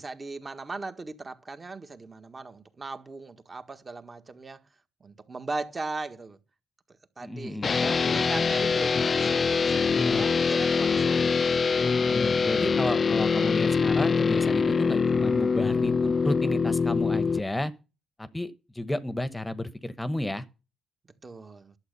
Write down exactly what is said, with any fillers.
Bisa di mana-mana tuh diterapkannya kan bisa di mana-mana, untuk nabung, untuk apa segala macamnya, untuk membaca gitu. Te tadi Mhm mhm. karena mengingatnya itu Bener, berarti kalau kalau kamu lihat sekarang kebiasaan itu tuh nggak cuman ngubah ritu rutinitas kamu aja, tapi juga ngubah cara berpikir kamu ya? Betul.